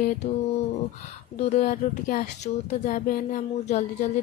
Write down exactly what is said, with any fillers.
ଯେହେତୁ ଦୂର ଆଡ଼ୁ ଟିକେ ଆସିଛୁ ତ ଯାହା ବି ହେଲେ ଆମକୁ ଜଲ୍ଦି ଜଲ୍ଦି